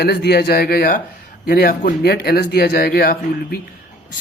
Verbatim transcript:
L S दिया जाएगा या यानी आपको नेट एल एस दिया जाएगा, आप विल बी